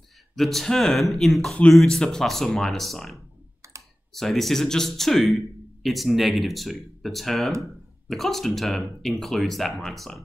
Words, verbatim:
the term includes the plus or minus sign. So this isn't just two, it's negative two. The term, the constant term, includes that minus sign.